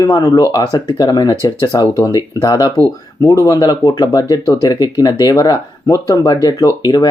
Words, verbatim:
అభిమానుల్లో ఆసక్తికరమైన చర్చ సాగుతోంది. దాదాపు మూడు వందల కోట్ల బడ్జెట్తో తెరకెక్కిన దేవర మొత్తం బడ్జెట్లో ఇరవై